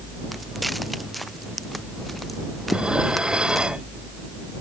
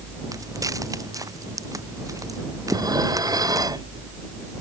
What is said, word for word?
(no speech)